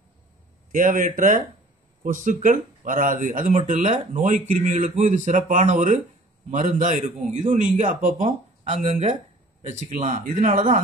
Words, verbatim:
தேவையற்ற கொசுக்கள் வராது. அது மட்டும் இல்ல, நோய் கிருமிகளுக்கும் இது சிறப்பான ஒரு மருந்தா இருக்கும். இதுவும் நீங்க அப்பப்போ அங்கங்க வச்சுக்கலாம். இதனாலதான்